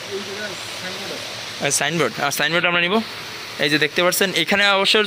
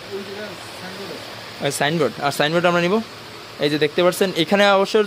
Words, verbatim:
Signboard আর signboard আমরা নিব। এই যে দেখতে পাচ্ছেন এখানে অবশ্য